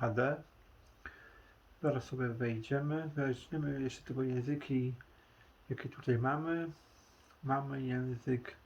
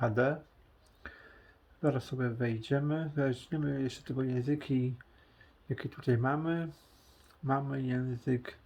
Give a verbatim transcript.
H D. Zaraz sobie wejdziemy, weźmiemy jeszcze tego języki, jakie tutaj mamy. Mamy język